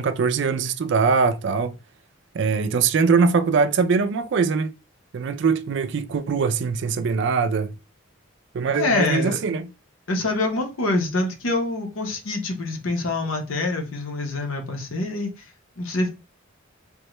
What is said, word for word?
quatorze anos estudar, tal. É, então você já entrou na faculdade sabendo alguma coisa, né? Você não entrou, tipo, meio que cru, assim, sem saber nada. Foi mais, mais ou menos É, assim, né? eu sabia alguma coisa, tanto que eu consegui, tipo, dispensar uma matéria, eu fiz um exame, eu passei, e você